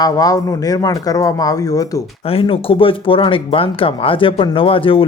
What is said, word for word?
આ વાવનું નિર્માણ કરવામાં આવ્યું હતું. અહીંનું ખૂબ જ પૌરાણિક બાંધકામ આજે પણ નવા જેવું